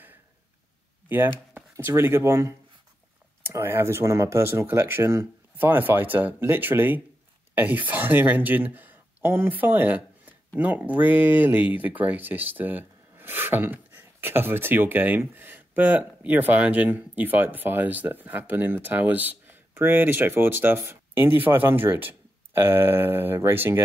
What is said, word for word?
Yeah, it's a really good one. I have this one in my personal collection. Firefighter, literally a fire engine on fire. Not really the greatest uh, front cover to your game, but you're a fire engine, you fight the fires that happen in the towers. Pretty straightforward stuff. Indy five hundred, uh, racing game.